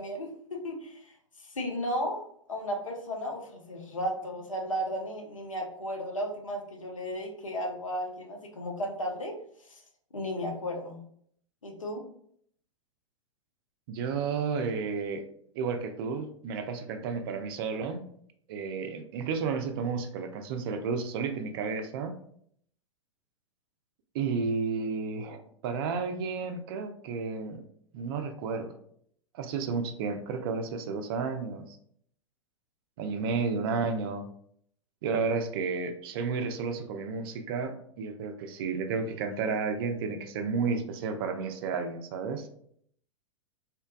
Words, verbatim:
Bien. Si no, a una persona, uf, hace rato, o sea, la verdad ni, ni me acuerdo la última vez que yo le dediqué algo a alguien, así como cantarle, ni me acuerdo. ¿Y tú? Yo, eh, igual que tú, me la paso cantando para mí solo. Eh, incluso no necesito música, la canción se reproduce solita en mi cabeza. Y para alguien, creo que no recuerdo. Ha sido hace mucho tiempo, creo que habrá sido hace dos años, año y medio, un año. Yo la verdad es que soy muy resoloso con mi música y yo creo que si le tengo que cantar a alguien, tiene que ser muy especial para mí ese alguien, ¿sabes?